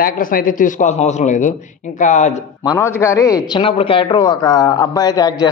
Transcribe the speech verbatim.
యాక్టర్స్ని అయితే తీసుకోవాల్సిన అవసరం లేదు. ఇంకా మనోజ్ గారి చిన్నప్పుడు క్యారెక్టర్ ఒక అబ్బాయి అయితే యాక్ట్ చేస్తారు.